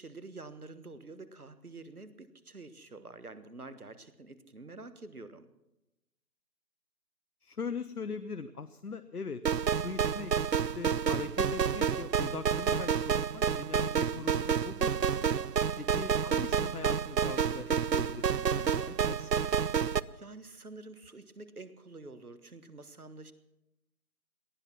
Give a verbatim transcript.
şeyleri yanlarında oluyor ve kahve yerine bitki çayı içiyorlar. Yani bunlar gerçekten etkili mi merak ediyorum. Şöyle söyleyebilirim. Aslında evet, su içmek, işte hareket etmek ve odaklanırken çalışmak enerji durumunda çok etkili. Peki hangisini hayatınıza aslında ekleyebilirsiniz? Ne dersin? Yani sanırım su içmek en kolay olur. Çünkü masamda